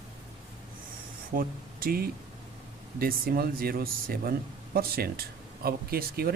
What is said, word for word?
Forty decimal zero सेवन percent. अब case की